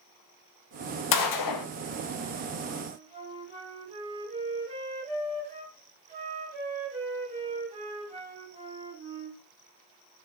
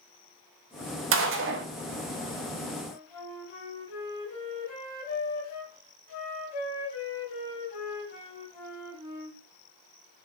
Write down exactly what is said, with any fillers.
(no speech)